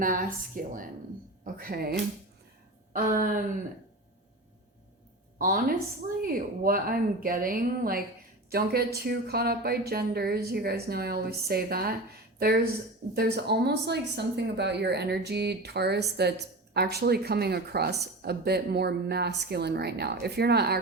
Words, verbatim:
masculine. Okay. Um, honestly, what I'm getting, like, don't get too caught up by genders. You guys know I always say that. There's, there's almost like something about your energy, Taurus, that's actually coming across a bit more masculine right now. If you're not